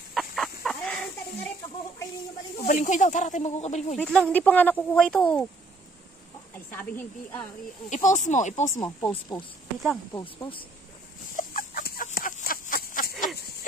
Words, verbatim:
Balinghoy daw, tara tayo magkukabalinghoy. Wait lang, hindi pa nga nakukuha ito. Ay, sabing hindi, ah. I-post mo, i-post mo. Post, post. Wait lang, post, post.